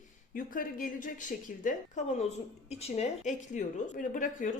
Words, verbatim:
yukarı gelecek şekilde kavanozun içine ekliyoruz. Böyle bırakıyoruz.